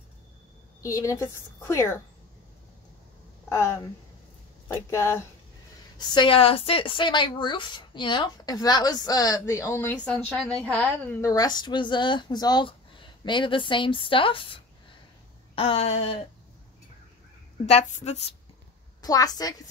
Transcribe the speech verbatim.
even if it's clear. Um, like, uh, say, uh, say, say my roof, you know, if that was, uh, the only sunshine they had and the rest was, uh, was all made of the same stuff, uh, that's, that's plastic,